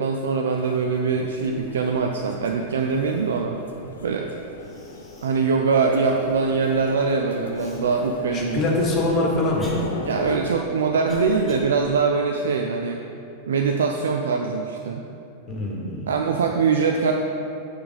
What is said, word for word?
Ondan sonra ben de böyle bir şey dükkanımı açsam, yani dükkan demeyelim ama böyle hani yoga yapılan yerler var ya böyle daha pilates salonları falan mı? Ya böyle çok modern değil de biraz daha böyle şey hani meditasyon tarzı işte. Hmm. Hem ufak bir ücret